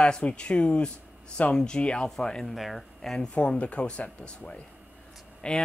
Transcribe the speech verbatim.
Last, we choose some G alpha in there and form the coset this way.